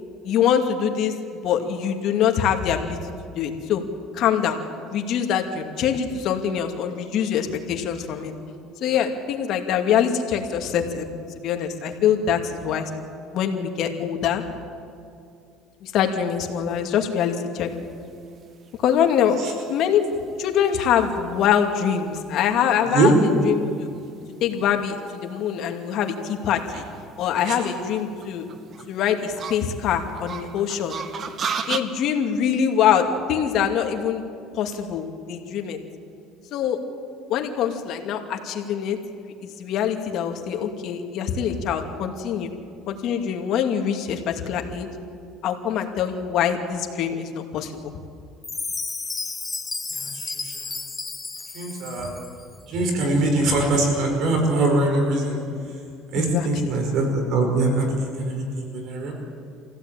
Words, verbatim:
you want to do this, but you do not have the ability to do it. So calm down, reduce that dream, change it to something else, or reduce your expectations from it. So yeah, things like that. Reality checks are certain, to be honest. I feel that is why when we get older, we start dreaming smaller. It's just reality check. Because when you know, many children have wild dreams. I have I've had a dream to, to take Barbie to the moon and we'll have a tea party. Or I have a dream to, to ride a space car on the ocean. They dream really wild. Things that are not even possible, they dream it. So when it comes to like now achieving it, it's reality that will say, okay, you're still a child, continue, continue dreaming. When you reach a particular age, I'll come and tell you why this dream is not possible. Dreams are dreams can be made in first person. I don't have to have rhyme and reason. I used to think to myself that I would be an athlete and everything, but I remember